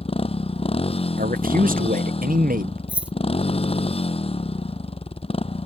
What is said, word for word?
I refuse to wed any maiden.